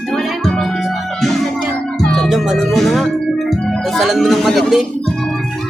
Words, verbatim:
Nawala yung mabawis mo. Saan dyan? Saan dyan? Malun mo na nga. Dasalan mo ng matindi.